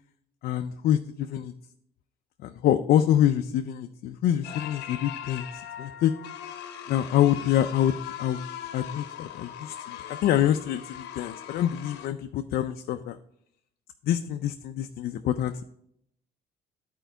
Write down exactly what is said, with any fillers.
and who is giving it, and ho- also who is receiving it. If who is receiving it is a bit tense, it might take. Now I would be, I would, I would admit that I used to. I think I'm used to it to be tense. I don't believe when people tell me stuff that this thing, this thing, this thing is important.